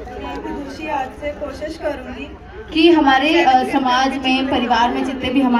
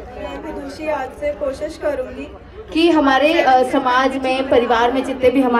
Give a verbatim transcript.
दूसरी आज से कोशिश करूंगी कि हमारे समाज में, परिवार में जितने भी हमारे